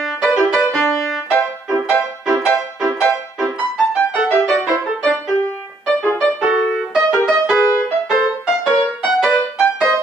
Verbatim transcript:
(no speech)